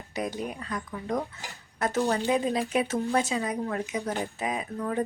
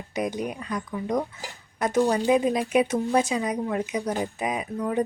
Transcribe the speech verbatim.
ತಟ್ಟೆಯಲ್ಲಿ ಹಾಕ್ಕೊಂಡು ಅದು ಒಂದೇ ದಿನಕ್ಕೆ ತುಂಬ ಚೆನ್ನಾಗಿ ಮೊಳಕೆ ಬರುತ್ತೆ. ನೋಡಿದ್ರೆ